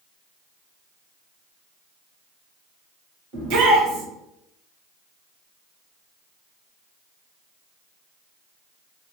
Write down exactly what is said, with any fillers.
Yes!